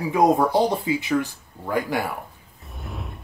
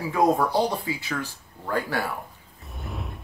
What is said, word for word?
and go over all the features right now.